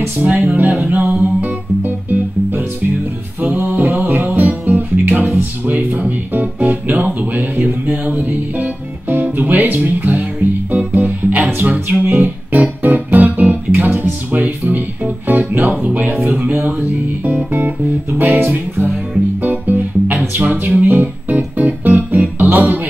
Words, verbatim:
Explain, I'll never know, but it's beautiful. You're coming this away from me. Know the way I hear the melody, the way it's bringing clarity, and it's running through me. You can't take this away from me. Know the way I feel the melody, the way it's bringing clarity, and it's running through me. I love the way